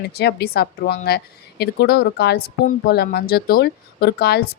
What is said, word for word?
நினச்சி அப்படி சாப்பிட்ருவாங்க. இது கூட ஒரு கால் ஸ்பூன் போல் மஞ்சத்தூள், ஒரு கால்